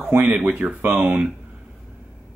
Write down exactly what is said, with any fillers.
acquainted with your phone,